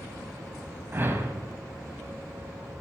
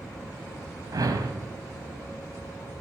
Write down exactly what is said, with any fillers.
(no speech)